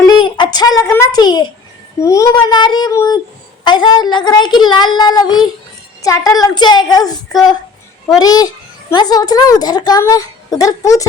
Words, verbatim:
अच्छा लगना चाहिए। मुंह बना रही है, ऐसा लग रहा है कि लाल लाल अभी चाटा लग जाएगा उसको। और ये मैं सोच रहा हूँ उधर का मैं उधर पूछ